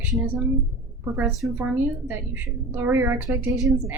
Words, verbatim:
Perfectionism progressed to inform you that you should lower your expectations? Nah.